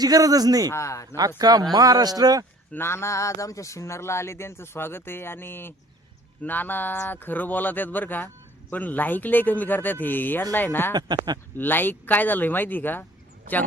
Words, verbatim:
गरजच नाही. अख्खा महाराष्ट्र नाना आज आमच्या शिन्नरला आले, त्यांचं स्वागत आहे. आणि नाना खरं बोलत आहेत बरं का, पण लाईक लय कमी करतात हे. यांना आहे ना लाईक काय झालंय माहिती का,